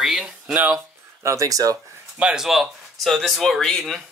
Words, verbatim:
Eating? No, I don't think so. Might as well. So this is what we're eating.